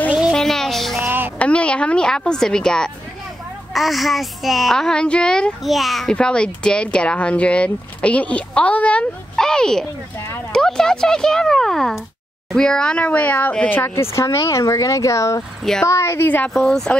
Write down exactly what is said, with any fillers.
Finished. Amelia, how many apples did we get? A hundred. A hundred? Yeah. We probably did get a hundred. Are you gonna eat all of them? Hey! Don't touch my camera! We are on our way out. The tractor's coming and we're gonna go yep. buy these apples. Oh,